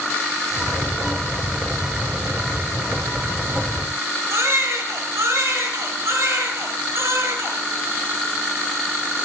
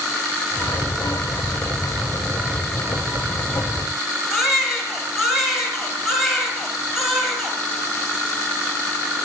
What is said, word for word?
(no speech)